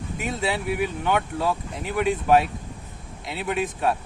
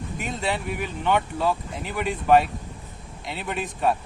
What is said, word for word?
Till then, we will not lock anybody's bike, anybody's car.